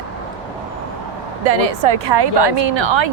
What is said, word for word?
then well, it's okay. But yeah, I mean, I